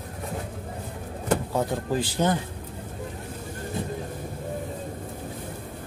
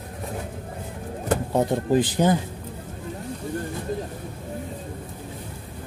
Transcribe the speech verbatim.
Qotir qo'yishgan.